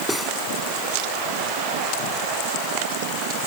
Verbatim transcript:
(no speech)